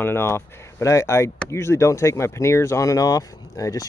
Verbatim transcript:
on and off. But I, I usually don't take my panniers on and off. I just